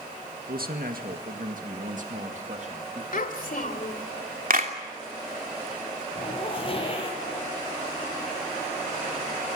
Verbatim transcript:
Also natural for them to be one small expression. Action!